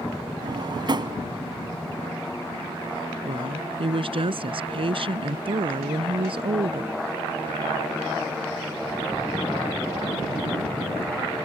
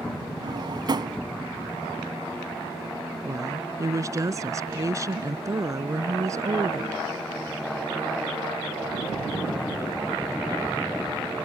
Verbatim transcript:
Well, he was just as patient and thorough when he was older.